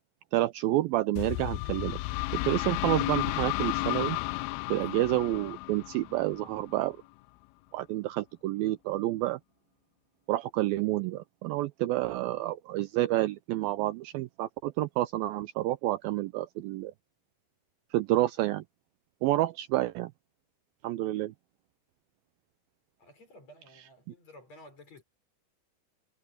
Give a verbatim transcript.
تلات شهور بعد ما يرجع هنكلمك. كنت لسه مخلص بقى امتحانات الثانوي في الأجازة، والتنسيق بقى ظهر بقى، وبعدين دخلت كلية علوم بقى، وراحوا كلموني بقى. فأنا قلت بقى إزاي بقى الاتنين مع بعض؟ مش هينفع. فقلت لهم خلاص أنا مش هروح، وهكمل بقى في ال- في الدراسة يعني. وما روحتش بقى يعني، الحمد لله. اكيد ربنا، يعني اكيد ربنا وداك